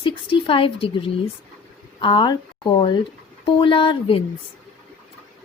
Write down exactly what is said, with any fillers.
sixty-five degrees are called polar winds.